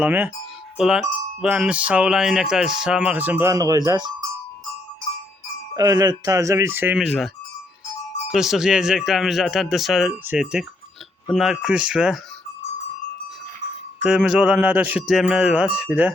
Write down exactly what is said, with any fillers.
Ulan, buranın savulan inekleri sağmak için buranı koyacağız. Öyle taze bir şeyimiz var. Kışlık yiyeceklerimizi zaten dışarı şey ettik. Bunlar kuş ve kırmızı olanlarda süt yemleri var bir de.